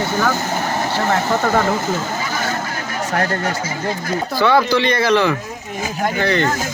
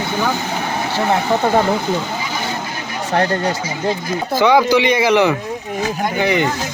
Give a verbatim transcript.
কতটা ঢুকলো সাইডে যাস না সব তলিয়ে গেল।